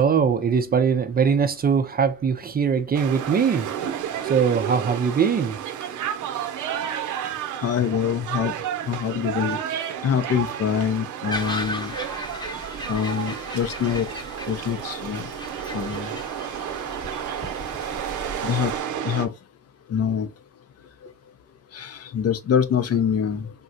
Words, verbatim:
Hello, it is very, very nice to have you here again with me. So, how have you been? Hi, well, how, how have you been? I have been fine. Um, um, there's not, there's not, so, um, I have, I have no, there's, there's nothing new.